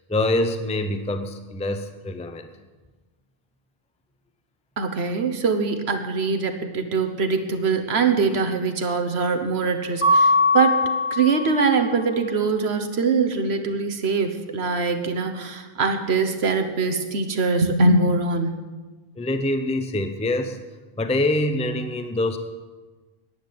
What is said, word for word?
lawyers may become less relevant. Okay, so we agree repetitive, predictable, and data heavy jobs are more at risk. But creative and empathetic roles are still relatively safe, like, you know, artists, therapists, teachers, and more on. Relatively safe, yes, but A I learning in those